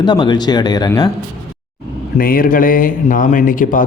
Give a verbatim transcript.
இந்த மகிழ்ச்சி அடைகிறாங்க. நேயர்களே, நாம் இன்னைக்கு பார்க்க